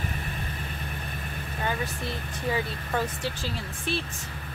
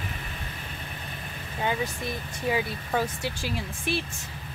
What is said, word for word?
Driver's seat, T R D Pro stitching in the seats.